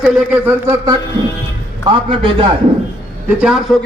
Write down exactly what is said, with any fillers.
से लेके संसद तक आपने भेजा है कि चार सौ